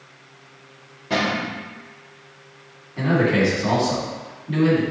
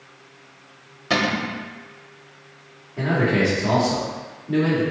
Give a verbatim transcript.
In other cases also, new inventions